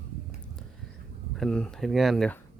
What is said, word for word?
เพิ่นเฮ็ดงานเดี๋ยว